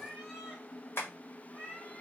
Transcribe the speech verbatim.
(no speech)